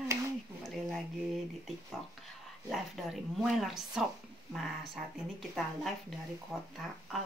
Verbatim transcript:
Hai, kembali lagi di TikTok live dari Mueller Shop. Nah, saat ini kita live dari kota